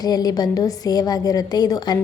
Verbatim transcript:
ಟ್ರೆಯಲ್ಲಿ ಬಂದು ಸೇವ್ ಆಗಿರುತ್ತೆ. ಇದು